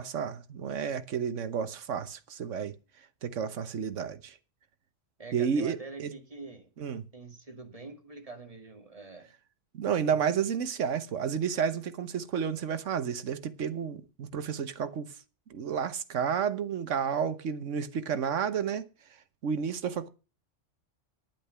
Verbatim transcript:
passar. Não é aquele negócio fácil que você vai ter aquela facilidade. É, E cara, tem aí, matéria e- aqui e- que hum, tem sido bem complicada mesmo. É, não, ainda mais as iniciais, pô. As iniciais não tem como você escolher onde você vai fazer. Você deve ter pego um professor de cálculo lascado, um gal que não explica nada, né? O início da faculdade.